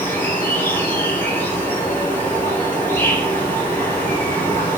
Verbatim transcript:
(no speech)